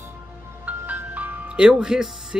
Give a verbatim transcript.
Eu recebo